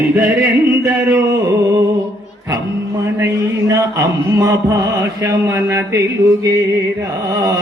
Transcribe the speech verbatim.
ఎందరెందరో కమ్మనైన అమ్మ భాష మన తెలుగేరా.